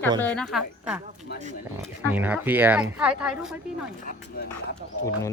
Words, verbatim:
จับเลยนะคะจ้ะนี่นะครับพี่แอนถ่ายถ่ายรูปให้พี่หน่อยอุดหนุน